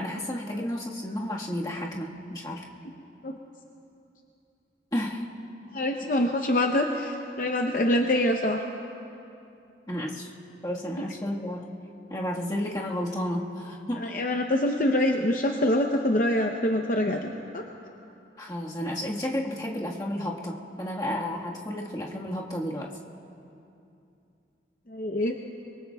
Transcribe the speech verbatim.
انا حاسه محتاجين نوصل سنهم عشان يضحكنا، مش عارفه. حبيبتي ما ناخدش بعض نراعي بعض في افلام تانية لو سمحت. انا اسفه، خلاص انا اسفه، انا بعتذر لك، انا غلطانه. انا انا اتصلت برأي بالشخص الغلط اخد رأيه على فيلم اتفرج عليه. خلاص انا اسفه، انت شكلك بتحبي الافلام الهابطه، فانا بقى هدخل لك في الافلام الهابطه دلوقتي. ايه